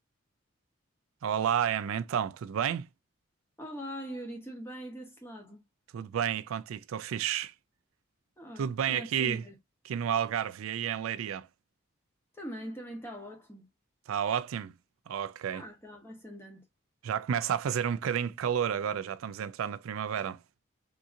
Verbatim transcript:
Olá, Emma, então, tudo bem? Olá, Yuri, tudo bem aí desse lado? Tudo bem e contigo, estou fixe. Tudo Ah, bem é assim aqui, mesmo. aqui no Algarve e aí em Leiria. Também, também está ótimo. Está ótimo? Ok. Ah, tá, vai-se andando. Já começa a fazer um bocadinho de calor agora, já estamos a entrar na primavera.